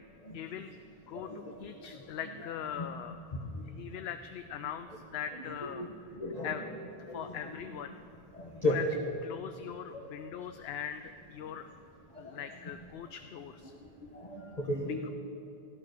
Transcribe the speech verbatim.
He will go to each, like uh, he will actually announce that uh, ev- for everyone to actually close your windows and your like uh, coach doors. Okay.